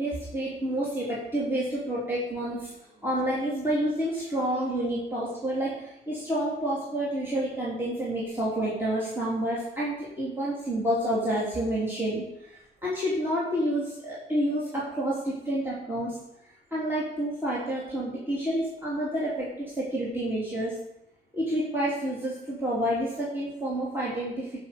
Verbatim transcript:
This way, most effective ways to protect one's online is by using strong, unique password. Like a strong password usually contains a mix of letters, numbers, and even symbols, also as you mentioned, and should not be used used across different accounts. Unlike two-factor authentication is another effective security measures. It requires users to provide a second form of identification